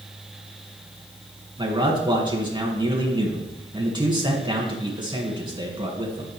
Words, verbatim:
My rod's watching was now nearly noon, and the two sat down to eat the sandwiches they had brought with them.